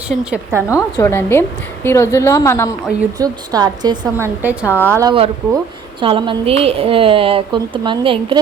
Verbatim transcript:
చెప్తాను చూడండి. ఈ రోజుల్లో మనం యూట్యూబ్ స్టార్ట్ చేసామంటే చాలా వరకు చాలామంది కొంతమంది ఎంకరేజ్